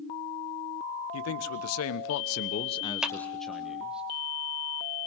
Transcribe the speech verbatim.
He thinks with the same thought symbols as does the Chinese.